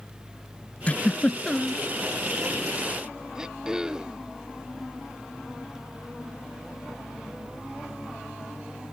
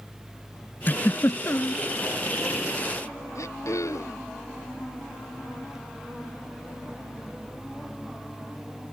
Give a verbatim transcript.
(no speech)